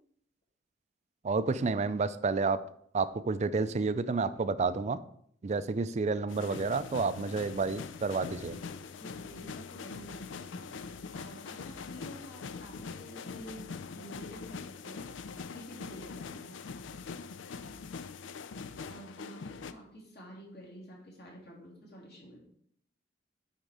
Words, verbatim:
और कुछ नहीं मैम, बस पहले आप आपको कुछ डिटेल्स चाहिए होगी तो मैं आपको बता दूंगा, जैसे कि सीरियल नंबर वगैरह, तो आप मुझे एक बार करवा दीजिए। आपकी सारी क्वेरीज, आपके सारे प्रॉब्लम्स का सॉल्यूशन मिले।